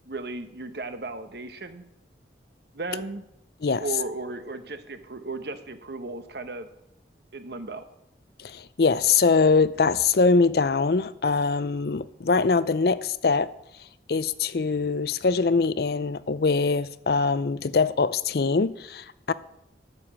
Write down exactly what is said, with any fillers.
really your data validation then? Yes. Or, or, or just the or just the approval is kind of in limbo? Yes, so that's slowing me down. Um, right now, the next step is to schedule a meeting with um, the DevOps team